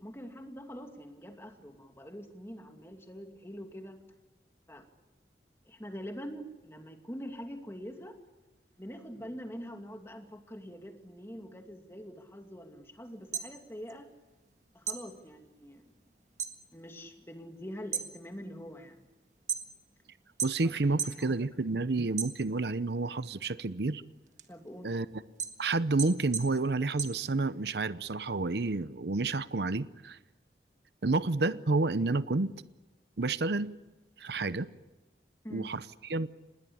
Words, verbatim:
ممكن الحد ده خلاص يعني جاب اخره، ما هو بقاله سنين عمال شادد حيله كده. فاحنا غالبا لما يكون الحاجه كويسه بناخد بالنا منها ونقعد بقى نفكر هي جت منين وجت ازاي وده حظ ولا مش حظ. بس الحاجه السيئه خلاص يعني مش بنديها الاهتمام اللي هو يعني. بصي في موقف كده جه في دماغي ممكن نقول عليه ان هو حظ بشكل كبير. طب قول. أه حد ممكن هو يقول عليه حظ بس انا مش عارف بصراحه هو ايه ومش هحكم عليه. الموقف ده هو ان انا كنت بشتغل في حاجه مم. وحرفيا